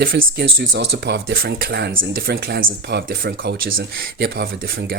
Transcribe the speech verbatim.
different skin suits are also part of different clans, and different clans are part of different cultures, and they're part of a different gang.